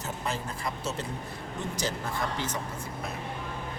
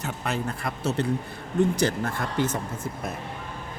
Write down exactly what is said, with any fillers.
ถัดไปนะครับตัวเป็นรุ่นเจ็ดนะครับปีสองพันสิบแปด